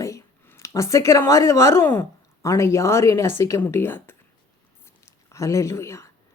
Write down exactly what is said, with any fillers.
அசைக்கிற மாதிரி வரும், ஆனால் யாரும் என்னை அசைக்க முடியாது. ஹல்லேலூயா.